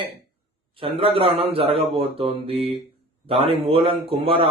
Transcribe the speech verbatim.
చంద్రగ్రహణం జరగబోతోంది. దాని మూలం కుంభరాశి